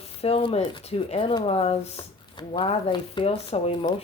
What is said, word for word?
fulfillment to analyze why they feel so emotional.